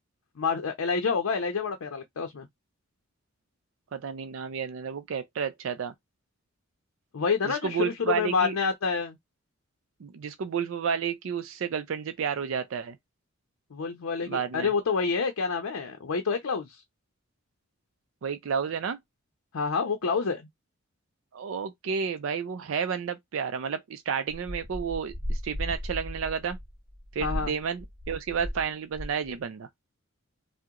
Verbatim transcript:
मार एलाइजा होगा, एलाइजा बड़ा प्यारा लगता है उसमें। पता नहीं, नाम याद नहीं था, वो कैरेक्टर अच्छा था। वही था ना जिसको जो शुरू बुल्फ शुरू में वाले की मारने आता है। जिसको बुल्फ वाले की उससे गर्लफ्रेंड से प्यार हो जाता है वुल्फ वाले की, बाद अरे में। वो तो वही है, क्या नाम है, वही तो है क्लाउस। वही क्लाउज है ना? हाँ हाँ वो क्लाउस है। ओके भाई, वो है बंदा प्यारा, मतलब स्टार्टिंग में मेरे को वो स्टीफन अच्छा लगने लगा था, फिर हाँ हाँ। डेमन, फिर उसके बाद फाइनली पसंद आया ये बंदा।